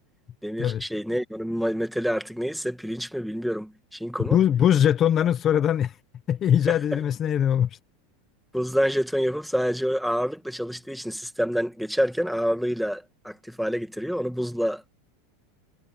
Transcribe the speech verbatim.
Demir Evet. şey ne? Onun ma- metali artık neyse, pirinç mi bilmiyorum. Çinko. Bu, buz jetonların sonradan icat edilmesine neden olmuştu. Buzdan jeton yapıp sadece o ağırlıkla çalıştığı için sistemden geçerken ağırlığıyla aktif hale getiriyor. Onu buzla